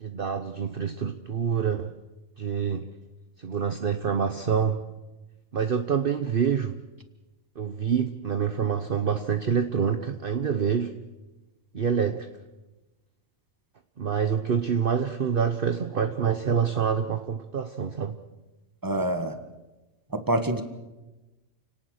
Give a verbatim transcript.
de dados de infraestrutura, de segurança da informação, mas eu também vejo, eu vi na minha formação bastante eletrônica, ainda vejo, e elétrica. Mas o que eu tive mais afinidade foi essa parte mais relacionada com a computação, sabe? A, a parte de